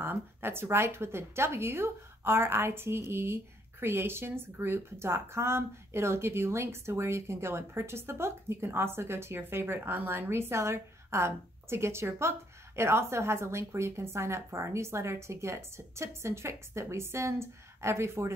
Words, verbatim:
com. That's Write with a W, R I T E, creations group dot com. It'll give you links to where you can go and purchase the book. You can also go to your favorite online reseller um, to get your book. It also has a link where you can sign up for our newsletter to get tips and tricks that we send every four to